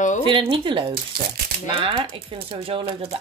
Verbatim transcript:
Ik vind het niet de leukste. Nee. Maar ik vind het sowieso leuk dat de